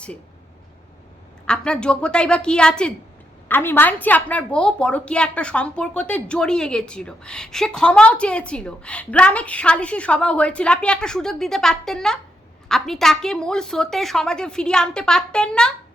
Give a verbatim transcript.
আপনার যোগ্যতাই বা কি আছে? আমি মানছি আপনার বউ পরকীয়া একটা সম্পর্কতে জড়িয়ে গেছিল, সে ক্ষমাও চেয়েছিল, গ্রামে সালিশি সভা হয়েছিল, আপনি একটা সুযোগ দিতে পারতেন না? আপনি তাকে মূল স্রোতে সমাজে ফিরিয়ে আনতে পারতেন না?